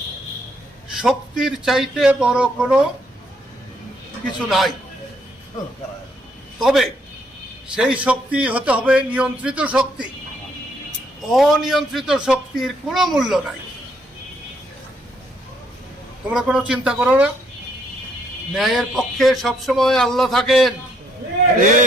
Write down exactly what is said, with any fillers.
শক্তির চাইতে বড় কোনো কিছু নাই, তবে সেই শক্তি হতে হবে নিয়ন্ত্রিত শক্তি। অনিয়ন্ত্রিত শক্তির কোনো মূল্য নাই। তোমরা কোনো চিন্তা করো না, ন্যায়ের পক্ষে সবসময় আল্লাহ থাকেন।